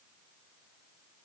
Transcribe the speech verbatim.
(no speech)